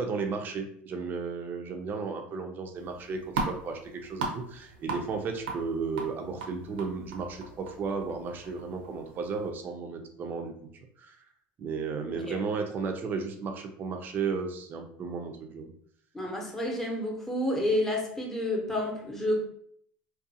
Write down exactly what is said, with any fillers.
Dans les marchés, j'aime euh, j'aime bien un peu l'ambiance des marchés quand tu vas pour acheter quelque chose et tout. Et des fois, en fait, je peux avoir fait le tour de- du marché trois fois, avoir marché vraiment pendant trois heures sans m'en être vraiment rendu compte, tu vois. Mais, euh, mais Ok. vraiment être en nature et juste marcher pour marcher, euh, c'est un peu moins mon truc, je vois. Non, moi, c'est vrai que j'aime beaucoup. Et l'aspect de, par exemple, je